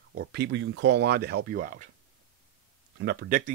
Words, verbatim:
or people you can call on to help you out. I'm not predicting